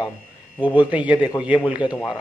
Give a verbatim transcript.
वो बोलते हैं ये देखो ये मुल्क है तुम्हारा।